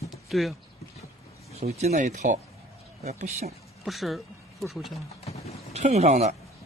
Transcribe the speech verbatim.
对呀、啊，手机那一套，哎，不像，不是不手机吗？称上的。